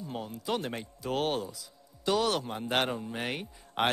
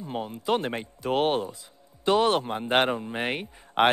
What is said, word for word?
un montón de mail, todos, todos mandaron mail a